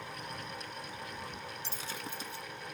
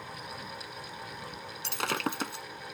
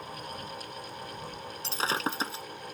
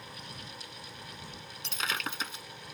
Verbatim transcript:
(no speech)